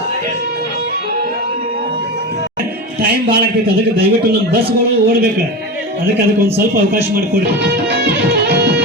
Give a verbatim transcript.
Time ಭಾಳ ಆಗ್ತೈತೆ, ಅದಕ್ಕೆ ದಯವಿಟ್ಟು ನಮ್ಮ ಬಸ್ಗಳು ಓಡ್ಬೇಕು, ಅದಕ್ಕೆ ಅದಕ್ಕೊಂದು ಸ್ವಲ್ಪ ಅವಕಾಶ ಮಾಡಿಕೊಡಿ.